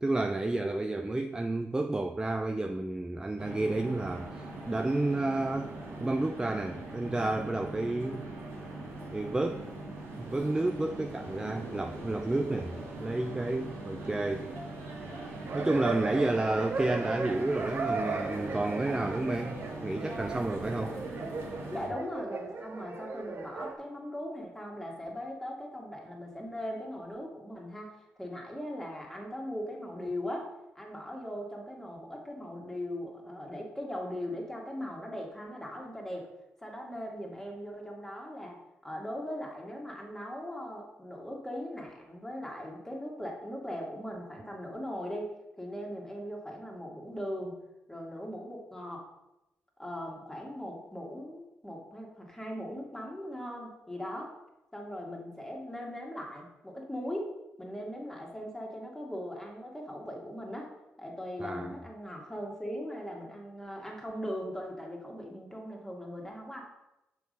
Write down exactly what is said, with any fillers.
Tức là nãy giờ là bây giờ mới anh vớt bột ra, bây giờ mình anh đang ghi đến là đánh uh, bấm nút ra nè, đánh ra bắt đầu cái, cái vớt vớt nước, vớt cái cặn ra, lọc lọc nước này, lấy cái ok. Nói chung là nãy giờ là ok, anh đã hiểu rồi đó, mà mình còn cái nào nữa không em? Nghĩ chắc là xong rồi phải không? Dạ đúng rồi, gần xong rồi. Sau khi mình bỏ cái mắm ruốc này xong là sẽ tới tới cái công đoạn là mình sẽ nêm cái nồi nước của mình ha. Thì nãy là anh có mua cái màu điều á, anh bỏ vô trong cái nồi một ít cái màu điều để cái dầu điều để cho cái màu nó đẹp ha, nó đỏ lên cho đẹp. Sau đó nêm giùm em vô trong đó là đối với lại nếu mà anh nấu nửa ký nạm với lại cái nước lè, nước lèo của mình khoảng tầm nửa nồi đi, thì nêm giùm em vô khoảng là một muỗng đường, rồi nửa muỗng bột ngọt, uh, khoảng một muỗng một hay hoặc hai muỗng nước mắm ngon gì đó. Xong rồi mình sẽ nêm nếm lại một ít muối, mình nêm nếm lại xem sao cho nó có vừa ăn với cái khẩu vị của mình á. Tại tùy là à. mình ăn ngọt hơn xíu hay là mình ăn ăn không đường, tùy, tại vì khẩu vị miền Trung nên thường là người ta không ăn